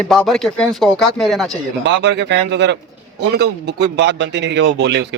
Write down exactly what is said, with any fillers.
बाबर के फैंस को औकात में रहना चाहिए था। बाबर के फैंस अगर उनको कोई बात बनती नहीं कि वो बोले उसके